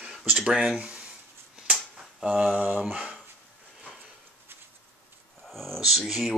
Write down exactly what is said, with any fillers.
Mister Brand, um, uh, see, he